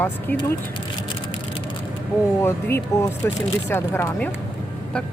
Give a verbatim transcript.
Паски йдуть по дві по сто сімдесят грамів.